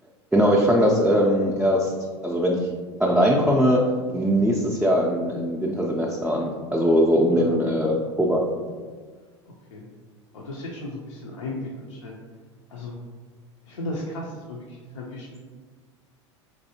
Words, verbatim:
Genau, ich fange das ähm, erst, also wenn ich dann reinkomme, nächstes Jahr im, im Wintersemester an. Also so um den äh, Oktober. Okay. Aber du hast jetzt schon so ein bisschen Einblick anscheinend. Also, ich finde das krass, dass man wirklich, das ist ja wirklich